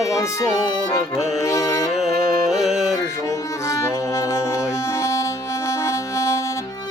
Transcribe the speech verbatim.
Sonra ver